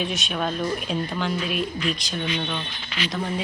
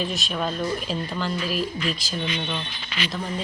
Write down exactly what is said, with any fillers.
చూసే వాళ్ళు ఎంతమంది దీక్షలు ఉన్నారో, ఎంతమంది